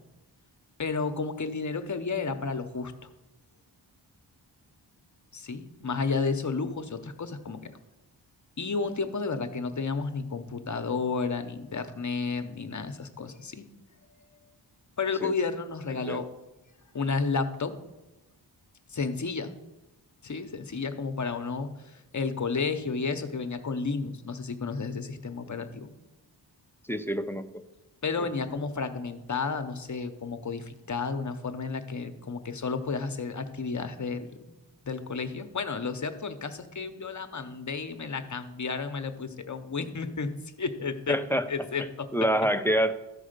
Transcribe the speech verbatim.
pero como que el dinero que había era para lo justo. ¿Sí? Más allá de eso, lujos y otras cosas, como que no. Y hubo un tiempo de verdad que no teníamos ni computadora, ni internet, ni nada de esas cosas, ¿sí? Pero el sí. gobierno nos regaló una laptop sencilla, ¿sí? Sencilla como para uno, el colegio y eso, que venía con Linux. No sé si conoces ese sistema operativo. Sí, sí, lo conozco. Pero venía como fragmentada, no sé, como codificada de una forma en la que como que solo podías hacer actividades del, del colegio. Bueno, lo cierto del caso es que yo la mandé y me la cambiaron, me la pusieron Windows siete. La hackeaste.